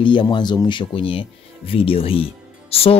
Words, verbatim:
lia mwanzo mwisho kwenye video hii. So